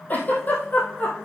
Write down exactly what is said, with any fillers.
(no speech)